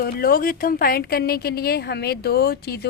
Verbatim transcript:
तो log rhythm find करने के लिए हमें दो चीज़ों